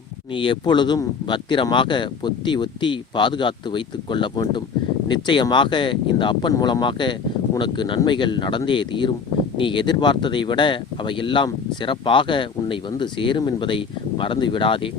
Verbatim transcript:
நீ எப்பொழுதும் பத்திரமாக பொத்தி ஒத்தி பாதுகாத்து வைத்து கொள்ள வேண்டும். நிச்சயமாக இந்த அப்பன் மூலமாக உனக்கு நன்மைகள் நடந்தே தீரும். நீ எதிர்பார்த்ததை விட அவையெல்லாம் சிறப்பாக உன்னை வந்து சேரும் என்பதை மறந்து விடாதே.